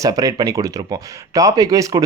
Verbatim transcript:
Separate பண்ணி கொடுத்துருப்போம். Topic wise கொடு